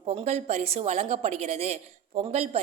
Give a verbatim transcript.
பொங்கல் பரிசு வழங்கப்படுகிறது. பொங்கல்